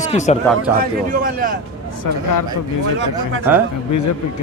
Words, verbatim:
किसकी सरकार चाहते हो? सरकार तो बीजेपी की है, बीजेपी की।